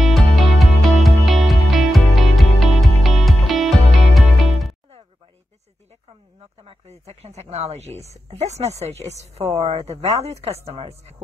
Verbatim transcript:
From Nokta Macro Detection Technologies. This message is for the valued customers who